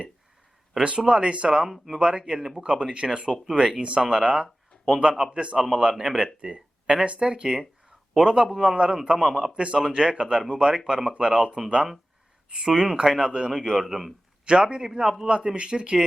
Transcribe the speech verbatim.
Resulullah Aleyhisselam mübarek elini bu kabın içine soktu ve insanlara ondan abdest almalarını emretti. Enes der ki, orada bulunanların tamamı abdest alıncaya kadar mübarek parmakları altından suyun kaynadığını gördüm. Cabir İbni Abdullah demiştir ki,